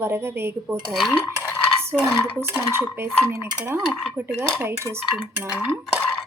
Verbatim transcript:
త్వరగా వేగిపోతాయి. సో అందుకోసం అని చెప్పేసి నేను ఇక్కడ ఒక్కొక్కటిగా ఫ్రై చేసుకుంటున్నాను.